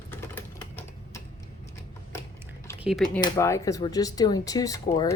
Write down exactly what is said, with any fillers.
Keep it nearby because we're just doing two scores.